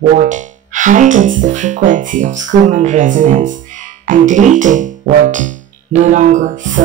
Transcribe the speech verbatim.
what heightens the frequency of Schumann resonance and deleting what no longer serves.